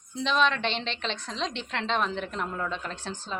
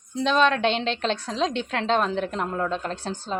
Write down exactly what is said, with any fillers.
இந்த வார tie and tie கலெக்ஷனில் டிஃப்ரெண்ட்டாக வந்திருக்கு நம்மளோட கலெக்ஷன்ஸில்.